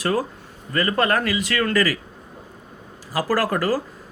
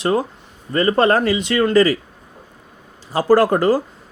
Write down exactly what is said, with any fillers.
వెలుపల నిలిచి ఉండిరి. అప్పుడొకడు